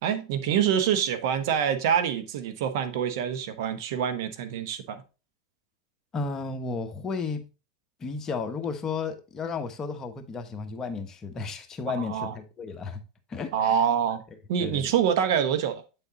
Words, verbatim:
哎，你平时是喜欢在家里自己做饭多一些，还是喜欢去外面餐厅吃饭？嗯，我会比较，如果说要让我说的话，我会比较喜欢去外面吃，但是去外面吃太哦贵了。哦，你你对对对，出国大概有多久了？